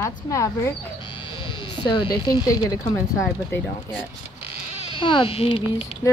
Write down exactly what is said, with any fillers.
That's Maverick. So they think they're gonna come inside, but they don't yet. Ah, babies. They're